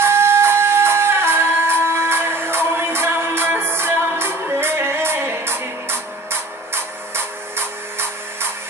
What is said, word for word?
(no speech)